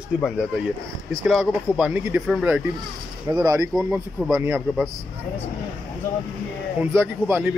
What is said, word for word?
बन जाता है ये। इसके अलावा आपके पास खुबानी की डिफरेंट वैरायटी नज़र आ रही, कौन कौन सी खुबानी है आपके पास? हुंजा की खुबानी भी